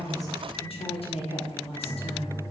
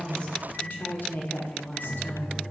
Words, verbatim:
and tried to make up for lost time.